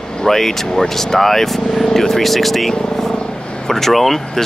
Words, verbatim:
right or just dive, do a three sixty for the drone. This